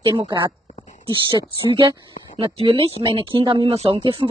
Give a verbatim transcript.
demokratischer Züge. Natürlich, meine Kinder haben immer sagen dürfen,